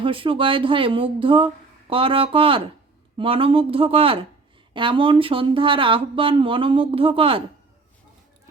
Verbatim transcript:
হস্য গয় ধরে মুগ্ধ কর কর মনোমুগ্ধকর, এমন সন্ধ্যার আহ্বান মনোমুগ্ধকর।